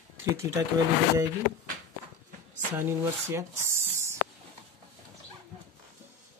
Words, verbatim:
three theta की value हो जाएगी साइन इनवर्स एक्स